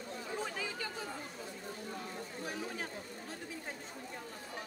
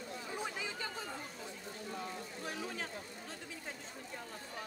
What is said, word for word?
Noi, dar eu te-am văzut. Noi lunea, noi duminica discuția la